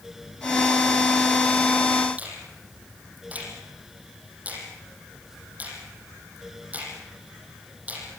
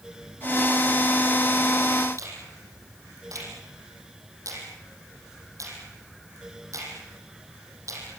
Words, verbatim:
(no speech)